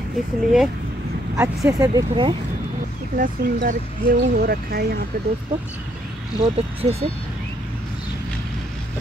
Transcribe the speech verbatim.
इसलिए अच्छे से दिख रहे हैं। इतना सुंदर गेहूँ हो रखा है यहाँ पे दोस्तों, बहुत अच्छे से।